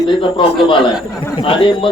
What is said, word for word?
problem आलाय आणि मग